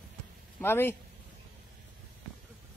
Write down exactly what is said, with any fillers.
Mommy?